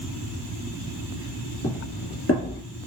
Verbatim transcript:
(no speech)